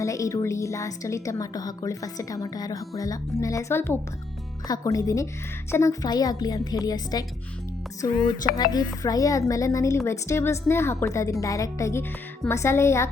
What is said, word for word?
ಆಮೇಲೆ ಈರುಳ್ಳಿ, ಲಾಸ್ಟಲ್ಲಿ ಟೊಮಾಟೊ ಹಾಕ್ಕೊಳ್ಳಿ. ಫಸ್ಟ್ ಟೊಮಾಟೊ ಯಾರು ಹಾಕ್ಕೊಳ್ಳಲ್ಲ. ಆಮೇಲೆ ಸ್ವಲ್ಪ ಉಪ್ಪು ಹಾಕ್ಕೊಂಡಿದ್ದೀನಿ, ಚೆನ್ನಾಗಿ ಫ್ರೈ ಆಗಲಿ ಅಂತ ಹೇಳಿ ಅಷ್ಟೇ. ಸೊ ಚೆನ್ನಾಗಿ ಫ್ರೈ ಆದಮೇಲೆ ನಾನಿಲ್ಲಿ ವೆಜಿಟೇಬಲ್ಸ್ನೇ ಹಾಕ್ಕೊಳ್ತಾ ಇದ್ದೀನಿ ಡೈರೆಕ್ಟಾಗಿ. ಮಸಾಲೆ ಯಾಕೆ